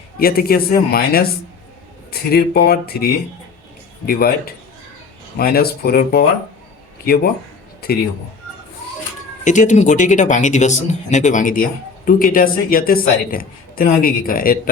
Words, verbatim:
ইয়াতে কি আছে মাইনাস থ্রির পাওয়ার থ্রি ডিভাইড মাইনাস ফোরের পাওয়ার কি হ'ব থ্রি হ'ব। এতিয়া তুমি গোটেইকেইটা ভাঙি দিবাচোন, এনেকৈ ভাঙি দিয়া। টু কেইটা আছে ইয়াতে চাৰিটা, তেনেহ'লে কি কয় এটা